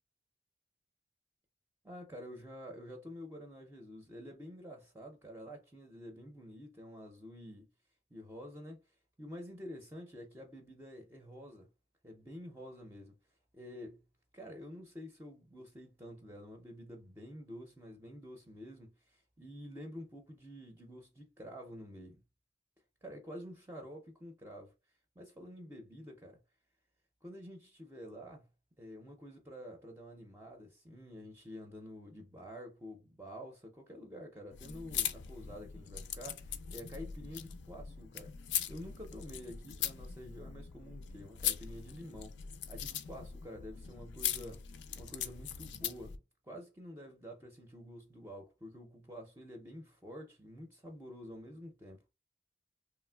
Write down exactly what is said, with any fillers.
Ah, cara, eu já, eu já tomei o Guaraná Jesus. Ele é bem engraçado, cara. A latinha dele é bem bonita, é um azul e, e rosa, né? E o mais interessante é que a bebida é, é rosa. É bem rosa mesmo. É, cara, eu não sei se eu gostei tanto dela. É uma bebida bem doce, mas bem doce mesmo. E lembra um pouco de, de gosto de cravo no meio. Cara, é quase um xarope com cravo. Mas falando em bebida, cara. Quando a gente estiver lá, é uma coisa para para dar uma animada, assim, a gente ir andando de barco, balsa, qualquer lugar, cara. Até no, na pousada que a gente vai ficar, é a caipirinha de cupuaçu, cara. Eu nunca tomei aqui pra nossa região, é mais comum o quê? Uma caipirinha de limão. A de cupuaçu, cara, deve ser uma coisa, uma coisa muito boa. Quase que não deve dar pra sentir o gosto do álcool, porque o cupuaçu ele é bem forte e muito saboroso ao mesmo tempo.